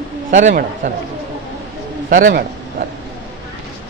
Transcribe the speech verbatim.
సరే మేడం, సరే సరే మేడం, సరే.